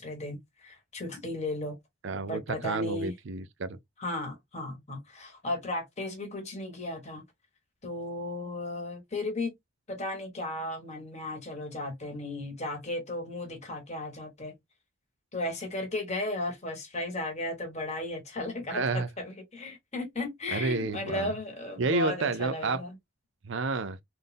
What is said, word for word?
दूसरे दिन छुट्टी ले लो। हाँ, वो बट पता थकान हो गई नहीं। थी इस कारण। हाँ हाँ हाँ। और प्रैक्टिस भी कुछ नहीं किया था, तो अ, फिर भी पता नहीं क्या मन में आया, चलो जाते, नहीं जाके तो मुंह दिखा के आ जाते। तो ऐसे करके गए और फर्स्ट प्राइज आ गया, तो बड़ा ही अच्छा लगा था आह, तभी। अरे वाह, मतलब अ, यही बहुत होता है अच्छा जब लगा आप, था। हाँ,